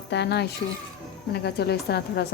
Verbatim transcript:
है ना इशू। मैंने कहा चलो इस तरह थोड़ा सा